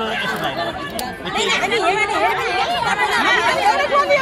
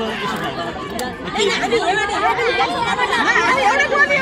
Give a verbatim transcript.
नहीं नहीं